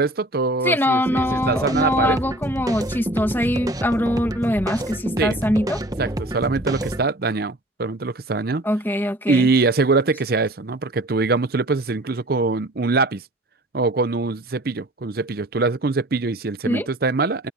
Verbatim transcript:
Esto todo, Sí, si, no, si, si está no, sana la no pared, hago como chistosa y abro lo demás que sí está sí, sanito. exacto, solamente lo que está dañado, solamente lo que está dañado. Ok, ok. Y asegúrate que sea eso, ¿no? Porque tú, digamos, tú le puedes hacer incluso con un lápiz o con un cepillo, con un cepillo. Tú lo haces con un cepillo y si el ¿Sí? cemento está de mala,